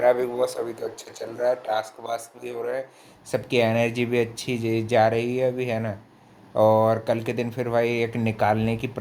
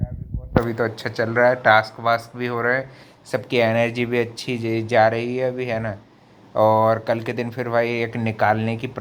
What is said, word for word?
Big boss अभी तो अच्छा चल रहा है, टास्क वास्क भी हो रहा है, सबकी एनर्जी भी अच्छी जा रही है अभी, है ना। और कल के दिन फिर भाई एक निकालने की